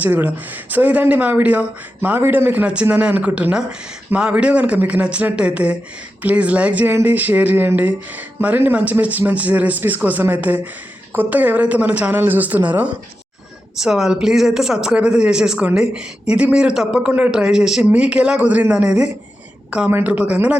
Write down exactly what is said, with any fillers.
ఇది కూడా. సో ఇదండి మా వీడియో మా వీడియో మీకు నచ్చిందని అనుకుంటున్నా. మా వీడియో కనుక మీకు నచ్చినట్టయితే ప్లీజ్ లైక్ చేయండి, షేర్ చేయండి. మరిన్ని మంచి మంచి మంచి రెసిపీస్ కోసం అయితే కొత్తగా ఎవరైతే మన ఛానల్ చూస్తున్నారో సో వాళ్ళు ప్లీజ్ అయితే సబ్స్క్రైబ్ అయితే చేసేసుకోండి. ఇది మీరు తప్పకుండా ట్రై చేసి మీకు ఎలా కుదిరింది అనేది కామెంట్ రూపకంగా